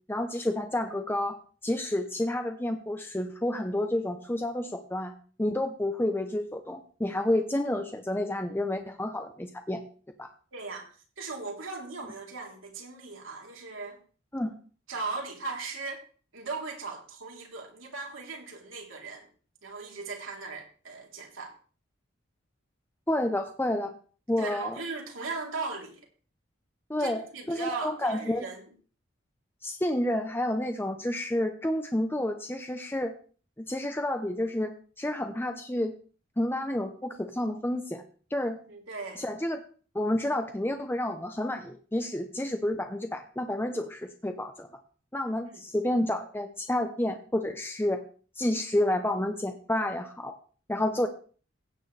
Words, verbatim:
然后即使它价格高，即使其他的店铺使出很多这种促销的手段，你都不会为之所动，你还会坚定的选择那家你认为很好的那家店，对吧？对呀，就是我不知道你有没有这样一个经历啊，就是嗯，找理发师，你都会找同一个，你一般会认准那个人，然后一直在他那儿呃剪发。会的，会的，对啊，我就是同样的道理，这对，你不就是那种要感觉，跟人，信任还有那种就是忠诚度，其实是其实说到底就是其实很怕去承担那种不可抗的风险，就是嗯，对，选这个我们知道肯定会让我们很满意，即使即使不是百分之百，那百分之九十是会保证的。那我们嗯随便找一个其他的店或者是技师来帮我们剪发也好，然后做